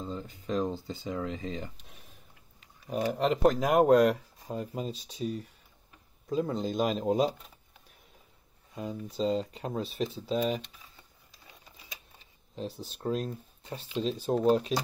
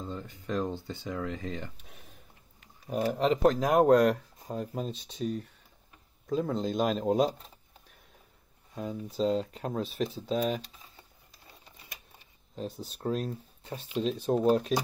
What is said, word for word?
that it fills this area here. Uh, at a point now where I've managed to preliminarily line it all up, and uh, camera's fitted there. There's the screen, tested it, it's all working.